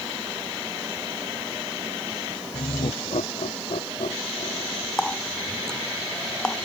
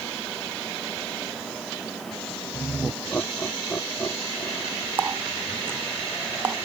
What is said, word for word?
(no speech)